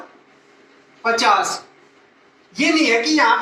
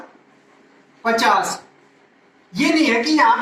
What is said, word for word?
पचास। ये नहीं है कि यहाँ